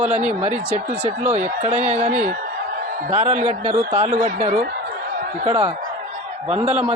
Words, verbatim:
అని మరి చెట్టు చెట్టులో ఎక్కడైనా కానీ దారాలు కట్టినారు, తాళ్ళు కట్టినారు. ఇక్కడ వందల మంది